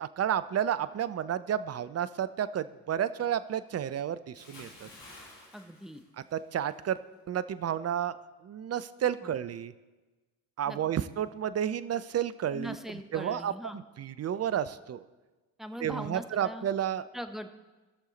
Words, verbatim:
अ, कारण आपल्याला आपल्या मनात ज्या भावना असतात त्या क बऱ्याच वेळा आपल्या चेहऱ्यावर दिसून येतात. अगदी. आता चॅट करताना ती भावना नसतेल हां. कळली. आ व्हॉइस नक्कीच. नोटमध्येही नसेल कळली. पण नसेल जेव्हा कळली. आपण हां. व्हिडिओवर असतो, त्यामुळे तेव्हा भावना तर सगळ्या आपल्याला प्रगट